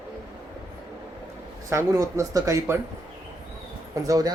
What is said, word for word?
सांगून होत नसतं काही पण पण जाऊ द्या.